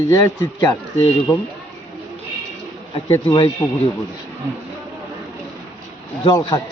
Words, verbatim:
যে চিৎকার এরকম কেতু ভাই পুকুরে পড়েছে, জল খাচ্ছে।